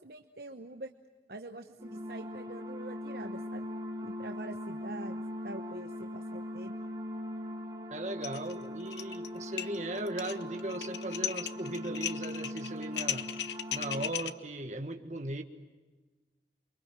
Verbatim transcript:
Se bem que tem o Uber, mas eu gosto, assim, de sair pegando uma tirada, sabe? Ir pra várias cidades e tal, conhecer, passar o tempo. É legal. E se você vier, eu já indico a você fazer umas corridas ali, uns exercícios ali na, na orla, que é muito bonito.